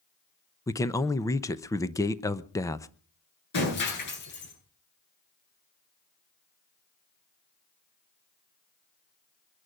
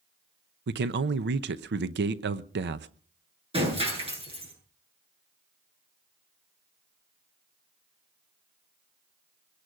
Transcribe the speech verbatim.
We can only reach it through the gate of death.